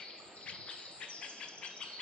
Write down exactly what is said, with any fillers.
(no speech)